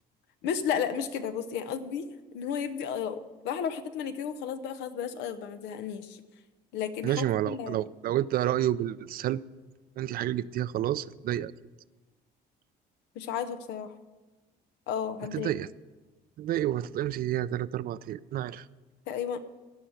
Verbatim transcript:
مش لا لا مش كده، بص يعني قصدي ان هو يبدي اه بقى، لو حطيت مانيكير وخلاص بقى خلاص بلاش اه ما تزهقنيش. لكن ماشي، ما هو حاسه لو لو لو انت رأيه بالسلب، انت حاجة جبتيها خلاص هتضايق اكيد. مش عارفه بصراحه. اه هتضايق. هتضايق هتضايق وهتتقمصي فيها تلات أربع أيام، أنا عارف. تقريبا.